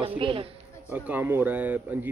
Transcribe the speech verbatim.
काम हो रहा है।